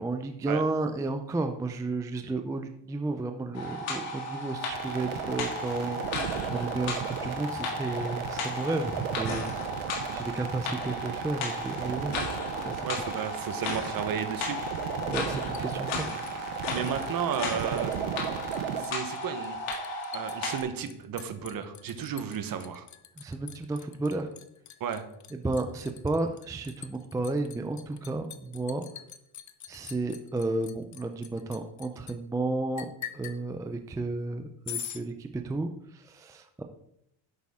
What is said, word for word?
En Ligue Ouais. un et encore, moi je je vise le haut du niveau, vraiment le haut haut niveau. Si je pouvais être, heu, dans dans les meilleures équipes du monde, ce serait ce serait mon rêve. J'ai j'ai les capacités pour le faire, donc heu, oui, oui, ça c'est Ouais, sûr. faudra faut seulement travailler dessus. Ouais, c'est qu'une question de temps. Mais maintenant, heu, c'est c'est quoi une, heu, une semaine type d'un footballeur? J'ai toujours voulu savoir. C'est le même type d'un footballeur? Ouais. Et ben, c'est pas chez tout le monde pareil, mais en tout cas, moi, c'est euh, bon, lundi matin, entraînement euh, avec, euh, avec euh, l'équipe et tout.